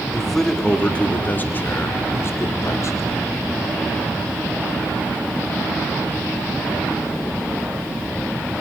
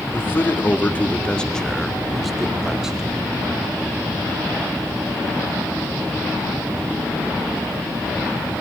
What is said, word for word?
He flitted over to the desk chair and stood quite still.